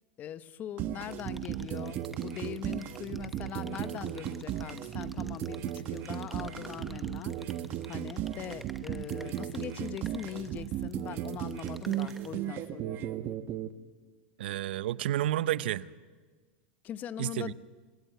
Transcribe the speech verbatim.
e, su nereden geliyor? Bu değirmenin suyu mesela nereden dönecek abi? Sen tamam bir buçuk yıl daha aldın amenna. Hani de e, nasıl geçineceksin, ne yiyeceksin? Ben onu anlamadım da o yüzden soruyorum. Ee, o kimin umurunda ki? Kimsenin umurunda İstediği.